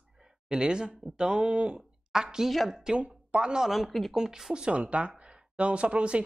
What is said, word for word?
beleza? Então aqui já tem um panorâmico de como que funciona, tá? Então só para você